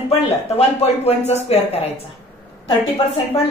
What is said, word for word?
बनलं तर one point one चा स्क्वेअर करायचा, थर्टी पर्सेंट बनलं